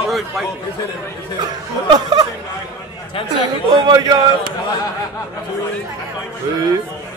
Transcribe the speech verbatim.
Rory, fight me. Just hit him. Just hit him. ten seconds. Oh my god. Three.